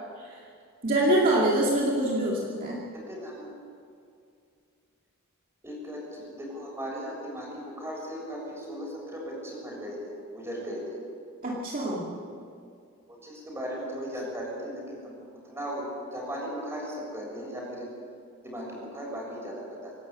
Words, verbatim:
General knowledge है, उसमें तो कुछ भी हो सकता है। कहते हैं ना, एक देखो हमारे यहाँ दिमागी बुखार से काफी सोलह सत्रह बच्चे मर गए थे, गुजर गए थे। अच्छा। मुझे इसके बारे में थोड़ी जानकारी थी, लेकिन उतना वो जापानी बुखार ही सब कहते हैं या फिर दिमागी बुखार, बाकी ज्यादा पता नहीं।